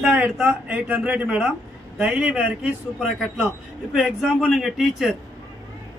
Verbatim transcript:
எடுத்தா eight hundred madam. Daily வேர்க்கு சூப்பராக கட்டலாம். இப்போ எக்ஸாம்பிள் நீங்கள் டீச்சர்